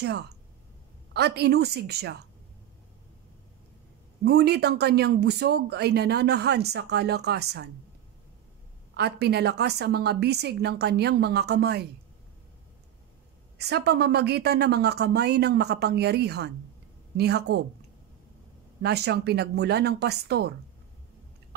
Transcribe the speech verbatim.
siya at inusig siya. Ngunit ang kanyang busog ay nananahan sa kalakasan at pinalakas ang mga bisig ng kanyang mga kamay. Sa pamamagitan ng mga kamay ng makapangyarihan ni Jacob, na siyang pinagmula ng pastor